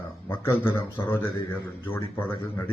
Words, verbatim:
மக்கள் தனம் சரோஜா தேவி அவர்கள் ஜோடி பாடல்கள் நடி